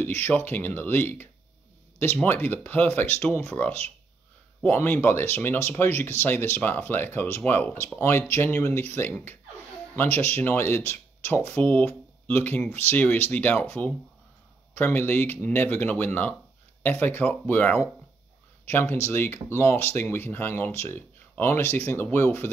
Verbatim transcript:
shocking in the league. This might be the perfect storm for us. What I mean by this, I mean, I suppose you could say this about Atletico as well, but I genuinely think Manchester United, top four, looking seriously doubtful. Premier League, never going to win that. F A Cup, we're out. Champions League, last thing we can hang on to. I honestly think the will for